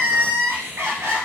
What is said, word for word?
(no speech)